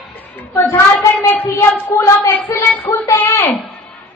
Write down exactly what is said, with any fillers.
तो झारखंड में CM school of excellence खुलते हैं।